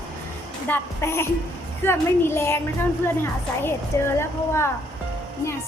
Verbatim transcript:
ดัดแปลงเครื่องไม่มีแรงนะคะเพื่อนหาสาเหตุเจอแล้วเพราะว่าเนี่ย